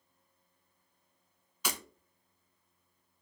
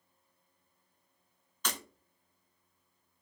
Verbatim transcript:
(no speech)